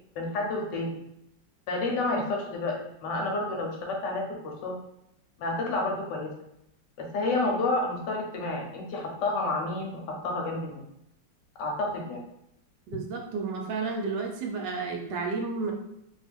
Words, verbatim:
من حد والتاني. فليه ده ما يحصلش دلوقتي؟ ما انا برضو لو اشتغلت عليها في الكورسات ما هتطلع برضو كويسه. بس هي موضوع المستوى الاجتماعي، انت حطاها مع مين وحطاها جنب مين؟ اعتقد يعني. بالظبط، هما فعلا دلوقتي بقى التعليم